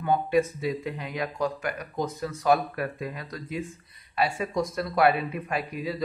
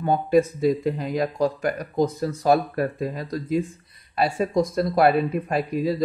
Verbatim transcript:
mock test देते हैं या क्वेश्चन सॉल्व करते हैं तो जिस ऐसे क्वेश्चन को आइडेंटिफाई कीजिए